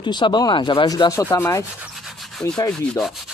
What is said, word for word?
aqui o sabão lá, já vai ajudar a soltar mais o encardido, ó.